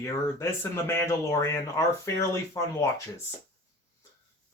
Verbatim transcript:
This and The Mandalorian are fairly fun watches.